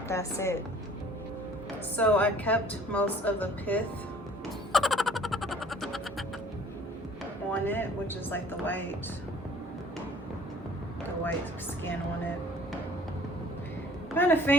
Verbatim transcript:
That's it. So I kept most of the pith on it, which is like the white, the white skin on it. Kind of faint.